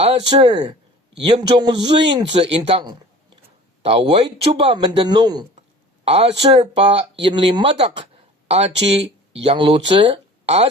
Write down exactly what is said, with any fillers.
而是严重认知应当Tawai cuba mendenung asal pa imli matak aci yang lucu